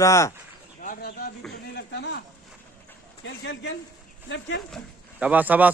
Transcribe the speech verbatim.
Guard रहता अभी तो नहीं लगता ना। खेल खेल खेल लेफ्ट खेल। शाबाश शाबाश।